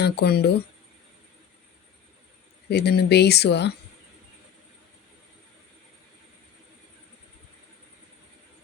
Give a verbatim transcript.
ಹಾಕ್ಕೊಂಡು ಇದನ್ನು ಬೇಯಿಸುವ.